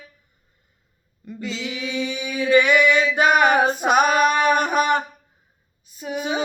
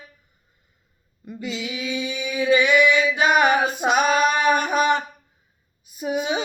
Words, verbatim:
Bir eda sahası